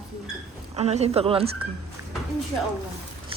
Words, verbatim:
Ana sing bakalan sego. Insyaallah.